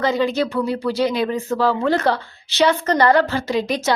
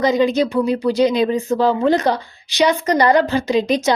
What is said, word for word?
ಕಾಮಗಾರಿಗಳಿಗೆ ಭೂಮಿ ಪೂಜೆ ನೆರವೇರಿಸುವ ಮೂಲಕ ಶಾಸಕ ನಾರಾ ಭರತ್ ರೆಡ್ಡಿ